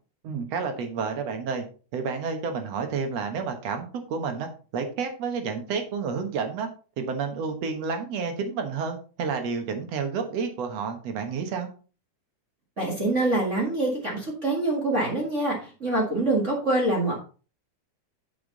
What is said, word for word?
Ừm, khá là tuyệt vời đó bạn ơi. Thì bạn ơi cho mình hỏi thêm là nếu mà cảm xúc của mình á, lại khác với cái nhận xét của người hướng dẫn đó, thì mình nên ưu tiên lắng nghe chính mình hơn hay là điều chỉnh theo góp ý của họ thì bạn nghĩ sao? Bạn sẽ nên là lắng nghe cái cảm xúc cá nhân của bạn đó nha, nhưng mà cũng đừng có quên là mọi